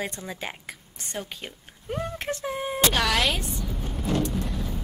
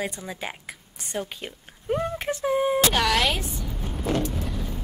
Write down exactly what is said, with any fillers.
It's on the deck. So cute. Mm, Christmas! Guys,